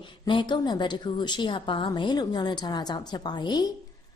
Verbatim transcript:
내 똥နံပါတ်တစ်ခုခုရှိရပါမယ်လို့မျှော်လင့်ထားတာကြောင့်ဖြစ်ပါတယ်